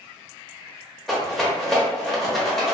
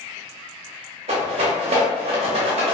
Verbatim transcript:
(no speech)